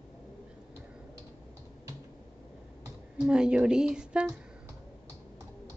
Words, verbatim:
mayorista